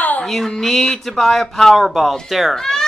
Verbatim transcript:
You need to buy a Powerball, Derek.